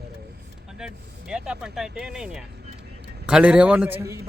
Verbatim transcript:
ખાલી રહેવાનું છે.